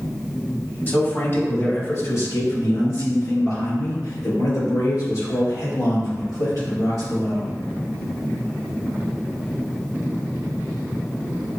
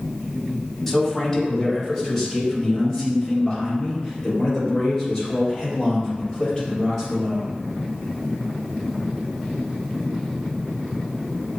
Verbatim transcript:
So frantic were their efforts to escape from the unseen thing behind me that one of the braves was hurled headlong from the cliff to the rocks below.